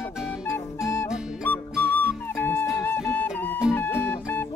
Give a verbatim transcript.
(no speech)